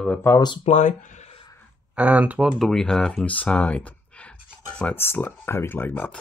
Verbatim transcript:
the power supply. And what do we have inside? Let's have it like that.